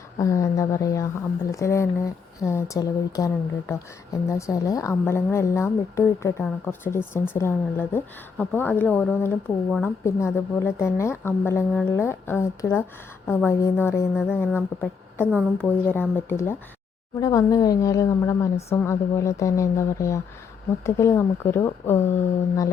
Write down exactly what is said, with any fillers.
എന്താ പറയുക അമ്പലത്തിൽ തന്നെ ചിലവഴിക്കാനുണ്ട് കേട്ടോ. എന്താ വെച്ചാൽ അമ്പലങ്ങളെല്ലാം വിട്ടു വിട്ടിട്ടാണ്, കുറച്ച് ഡിസ്റ്റൻസിലാണുള്ളത്. അപ്പോൾ അതിൽ ഓരോന്നിലും പോകണം. പിന്നെ അതുപോലെ തന്നെ അമ്പലങ്ങളിലേക്കുള്ള വഴി എന്ന് പറയുന്നത് അങ്ങനെ നമുക്ക് പെട്ടെന്നൊന്നും പോയി വരാൻ പറ്റില്ല. ഇവിടെ വന്നു കഴിഞ്ഞാൽ നമ്മുടെ മനസ്സും അതുപോലെ തന്നെ എന്താ പറയുക മൊത്തത്തിൽ നമുക്കൊരു നല്ല